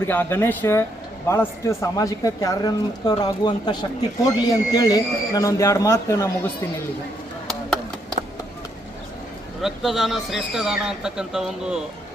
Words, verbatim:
ಆ ಗಣೇಶ್ ಭಾಳಷ್ಟು ಸಾಮಾಜಿಕ ಕಾರ್ಯೋನ್ಮುಖರಾಗುವಂಥ ಶಕ್ತಿ ಕೊಡಲಿ ಅಂತೇಳಿ ನಾನು ಒಂದು ಎರಡು ಮಾತು ನಾನು ಮುಗಿಸ್ತೀನಿ ಇಲ್ಲಿಗೆ. ರಕ್ತದಾನ ಶ್ರೇಷ್ಠ ದಾನ ಅಂತಕ್ಕಂಥ ಒಂದು